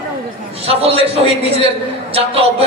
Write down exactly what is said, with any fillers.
সাফল্যের সহিত নিজেদের যাত্রা